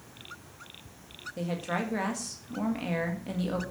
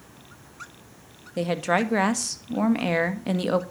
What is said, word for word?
They had dry grass, warm air, and the open